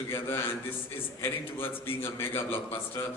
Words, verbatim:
together, and this is heading towards being a mega blockbuster.